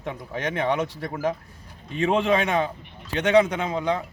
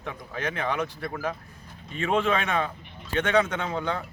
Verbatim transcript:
అవన్నీ ఆలోచించకుండా ఈరోజు ఆయన చేతగానితనం వల్ల